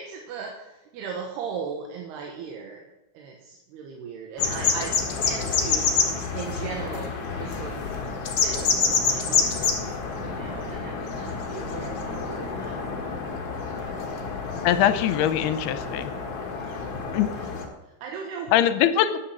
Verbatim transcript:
It's the, you know, the hole in my ear, and it's really weird. And I, I tend to, in general, sort of fit That's actually really interesting. I don't know. And this one